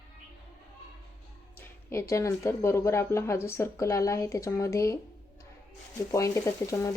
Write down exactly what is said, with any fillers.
याच्यानंतर बरोबर आपला हा जो सर्कल आला आहे त्याच्यामध्ये जो पॉइंट येतात त्याच्यामध्ये